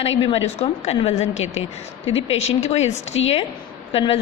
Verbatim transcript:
अचानक बीमारी, उसको हम कन्वल्जन कहते हैं। तो यदि पेशेंट की कोई हिस्ट्री है कन्वल्जन